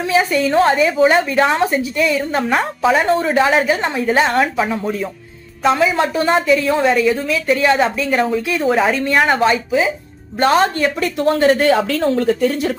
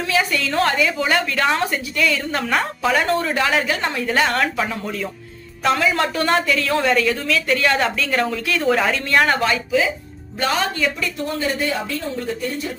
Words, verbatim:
பொறுமையா செய்யணும். அதே போல விடாம செஞ்சுட்டே இருந்தோம்னா பல நூறு டாலர்கள் நம்ம இதுல ஏர்ன் பண்ண முடியும். தமிழ் மட்டும்தான் தெரியும், வேற எதுவுமே தெரியாது அப்படிங்கிறவங்களுக்கு இது ஒரு அருமையான வாய்ப்பு. பிளாக் எப்படி துவங்குறது அப்படின்னு உங்களுக்கு தெரிஞ்சிருக்கும்.